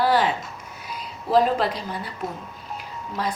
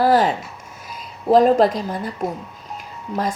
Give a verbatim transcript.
walau bagaimanapun, Mas